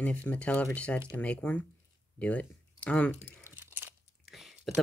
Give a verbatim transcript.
And if Mattel ever decides to make one, do it. Um,